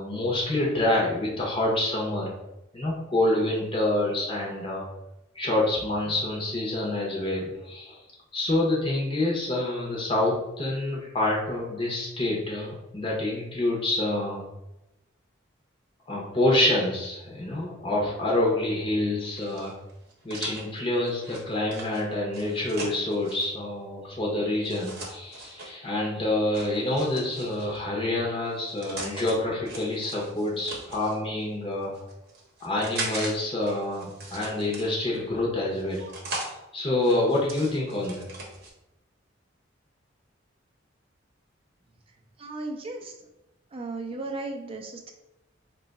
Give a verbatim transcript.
mostly dry with a hot summer, you know, cold winters and uh, short monsoon season as well. So the thing is, uh, the southern part of this state uh, that includes uh, uh, portions, you know, of Aravalli Hills, uh, which influence the climate and natural resource uh, for the region. And uh, you know, this uh, Haryana's uh, geographically supports farming, uh, animals, uh, and the industrial growth as well. So, uh, what do you think on that? Uh, yes, uh, you are right. This is.